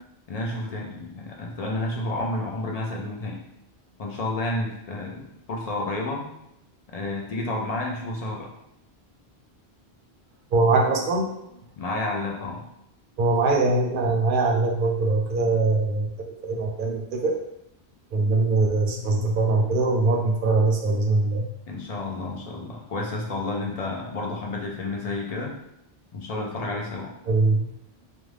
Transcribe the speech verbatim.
إن أنا أشوفه تاني، يعني أنا أتمنى إن أنا أشوفه عمري عمري ما هاسقابله تاني. فإن شاء الله يعني في فرصة قريبة آه، تيجي تقعد معايا نشوفه سوا بقى. هو معاك اصلا؟ معايا على اللاب أهو. هو معايا يعني، انا معايا على اللاب برضه لو كده. نتقابل في أي مكان، نتفق ونلم أصدقائنا وكده ونقعد نتفرج عليه سوا بإذن الله. إن شاء الله إن شاء الله، كويس يا اسطى والله إن أنت برضه حبيت الفيلم زي كده. إن شاء الله نتفرج عليه سوا.